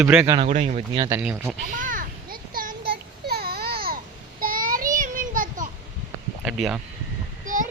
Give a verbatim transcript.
Break ஆனால் கூட இங்கே பார்த்தீங்கன்னா தண்ணி வரும். அப்படியா?